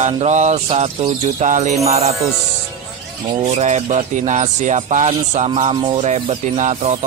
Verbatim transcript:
Bandrol satu juta lima ratus. Murai betina siapan sama murai betina troto.